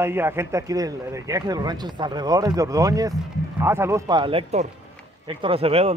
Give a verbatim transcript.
Hay gente aquí del, del Yeje, de los ranchos alrededores de Ordóñez. Ah, saludos para el Héctor, Héctor Acevedo.